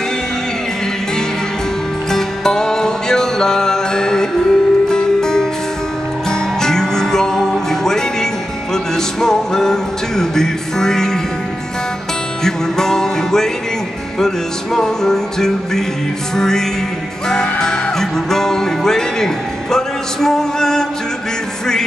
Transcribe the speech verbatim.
All your life you were only waiting for this moment to be free. You were only waiting for this moment to be free. You were only waiting for this moment to be free.